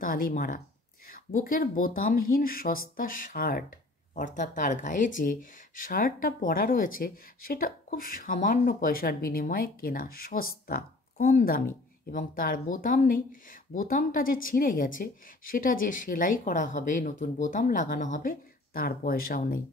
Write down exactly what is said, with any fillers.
তালি মারা, বুকের বোতামহীন সস্তা শার্ট, অর্থাৎ তার গায়ে যে শার্টটা পরা রয়েছে সেটা খুব সামান্য পয়সার বিনিময়ে কেনা, সস্তা, কম দামি, এবং তার বোতাম নেই। বোতামটা যে ছিঁড়ে গেছে সেটা যে সেলাই করা হবে, নতুন বোতাম লাগানো হবে, তার পয়সাও নেই।